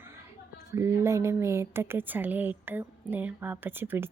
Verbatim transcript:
ഫുള്ളതിന് മേത്തൊക്കെ ചളിയായിട്ട് വാപ്പച്ചി പിടിച്ച്